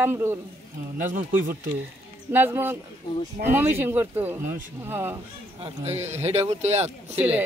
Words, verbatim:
কামরুল নাজমুল কই পড়তো নাজমুল মমি সিং পড়তো হ্যাঁ হেডা পড়তো সিলেট